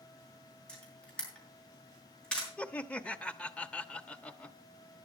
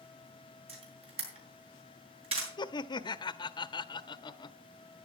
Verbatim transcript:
(no speech)